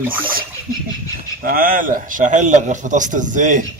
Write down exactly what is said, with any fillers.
تعالى مش هحلك غير في طاسة الزيت.